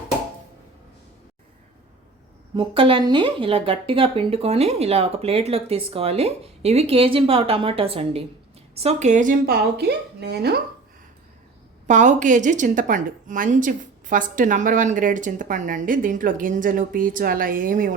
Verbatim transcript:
ముక్కలన్నీ ఇలా గట్టిగా పిండుకొని ఇలా ఒక ప్లేట్లోకి తీసుకోవాలి. ఇవి కేజీంపావు టమాటాస్ అండి. సో కేజీంపావుకి నేను పావు కేజీ చింతపండు, మంచి ఫస్ట్ నంబర్ వన్ గ్రేడ్ చింతపండు అండి. దీంట్లో గింజలు పీచు అలా ఏమీ